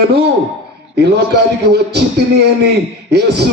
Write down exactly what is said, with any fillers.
ఈ లోకానికి వచ్చి తిని అని యేసు